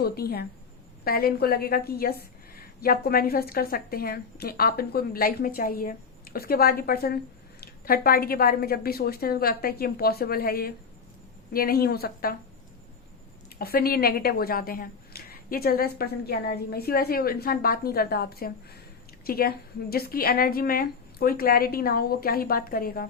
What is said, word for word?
होती हैं, पहले इनको लगेगा कि यस ये आपको मैनिफेस्ट कर सकते हैं, आप इनको लाइफ में चाहिए। उसके बाद ये पर्सन थर्ड पार्टी के बारे में जब भी सोचते हैं तो उनको लगता है कि इम्पॉसिबल है, ये ये नहीं हो सकता, और फिर ये नेगेटिव हो जाते हैं। ये चल रहा है इस पर्सन की एनर्जी में। इसी वजह से इंसान बात नहीं करता आपसे, ठीक है। जिसकी एनर्जी में कोई क्लैरिटी ना हो वो क्या ही बात करेगा।